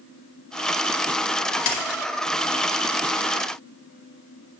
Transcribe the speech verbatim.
(no speech)